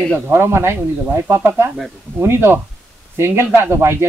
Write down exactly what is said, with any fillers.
घरमा नाइ उनी त भाइ पापा का उनी त सिंगल दा तो भाई